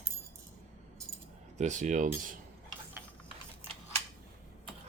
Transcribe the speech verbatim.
This yields